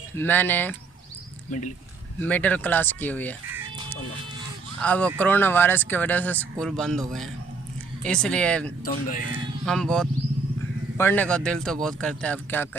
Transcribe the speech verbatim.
मैंने middle middle class की हुई है। अब कोरोना वायरस की वजह से स्कूल बंद हो गए हैं, इसलिए हम बहुत पढ़ने का दिल तो बहुत करते हैं, अब क्या करें।